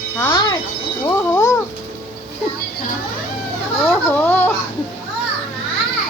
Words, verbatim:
heart ओहो ओहो